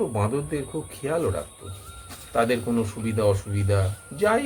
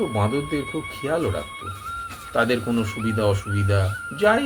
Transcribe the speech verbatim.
বাঁদরদের খুব খেয়ালও রাখতো, তাদের কোনো সুবিধা অসুবিধা যাই